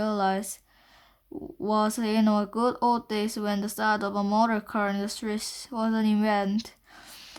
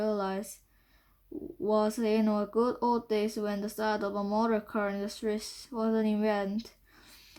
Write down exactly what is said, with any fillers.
realized was in our good old days when the start of a motor car industry was an event.